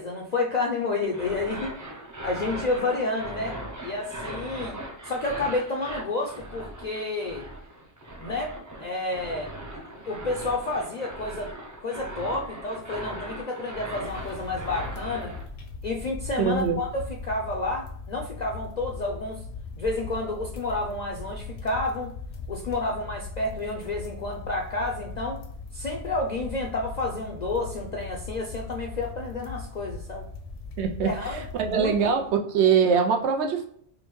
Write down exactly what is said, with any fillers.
Não foi carne moída, e aí a gente ia variando, né? E assim, só que eu acabei tomando gosto porque, né, é, o pessoal fazia coisa, coisa top, então eu falei, não, tem que aprender a fazer uma coisa mais bacana. E fim de semana, uhum. quando eu ficava lá, não ficavam todos, alguns, de vez em quando, os que moravam mais longe ficavam, os que moravam mais perto iam de vez em quando para casa, então sempre alguém inventava fazer um doce, um trem assim, e assim eu também fui aprendendo as coisas, sabe? É, Mas é legal porque é uma prova de